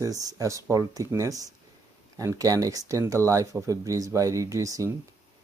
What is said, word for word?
reduces asphalt thickness and can extend the life of a bridge by reducing